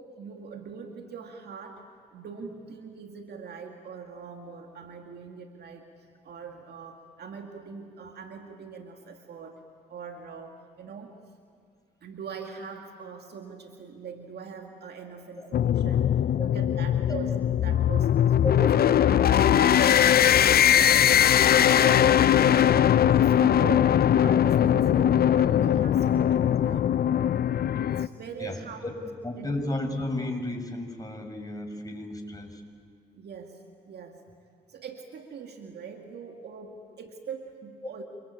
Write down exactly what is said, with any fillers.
You do it with your heart. Don't think is it a right or wrong, or am I doing it right, or uh, am I putting uh, am I putting enough effort, or uh, you know and do I have uh, so much of it, like do I have uh, enough information? Look at that person. That person is doing it. It's very Yeah, that, that hard. is also a main reason for your feeling stressed. Yes, yes. So expectation, right? You uh, expect.